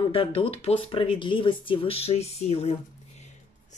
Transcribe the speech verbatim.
дадут по справедливости высшие силы.